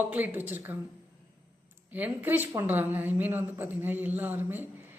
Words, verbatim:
Chocolate வச்சுருக்காங்க, encourage பண்ணுறாங்க. ஐ மீன் வந்து பார்த்திங்கன்னா எல்லாருமே